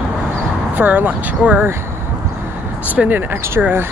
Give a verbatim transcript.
for our lunch or spend an extra